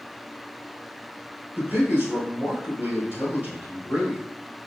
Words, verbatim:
The pig is remarkably intelligent and brilliant.